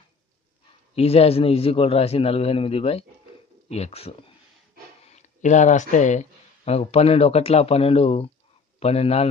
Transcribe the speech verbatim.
is యాజ్ని is equal రాసి నలభై ఎనిమిది బై ఎక్స్ ఇలా రాస్తే మనకు పన్నెండు ఒకట్లా పన్నెండు పన్నెండు నాలుగు